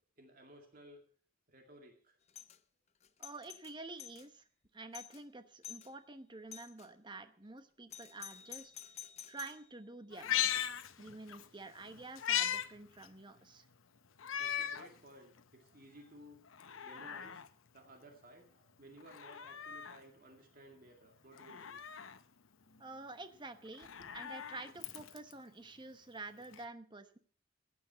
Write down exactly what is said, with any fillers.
in the emotional rhetoric. Oh, it really is. And I think it's important to remember that most people are just trying to do their best, even if their ideas are different from yours. That's a great point. It's easy to demonize the other side when you are not actually trying to understand their motivations. Uh, exactly. And I try to focus on issues rather than person.